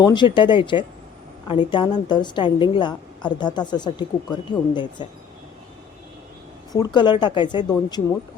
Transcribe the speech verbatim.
दोन शिट्ट्या द्यायच्या आहेत आणि त्यानंतर स्टँडिंगला अर्धा तासासाठी कुकर ठेवून द्यायचं आहे. फूड कलर टाकायचं आहे दोन चिमूट